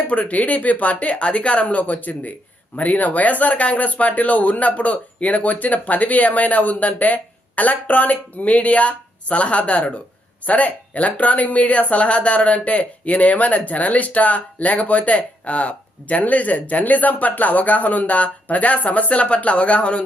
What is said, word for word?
ఇప్పుడు TDP party అధికారంలోకి వచ్చింది. మరి ఈయన వైఎస్ఆర్ కాంగ్రెస్ పార్టీలో ఉన్నప్పుడు ఈయనకు వచ్చిన పదవి ఏమైనా ఉందంటే ఎలక్ట్రానిక్ మీడియా సలహాదారుడు. సరే, ఎలక్ట్రానిక్ మీడియా సలహాదారుడు అంటే ఈయన ఏమైనా జర్నలిస్టా, లేకపోతే జర్నలిజం జర్నలిజం పట్ల అవగాహన ఉందా, ప్రజా సమస్యల పట్ల అవగాహన ఉందా?